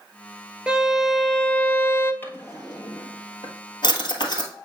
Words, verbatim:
(no speech)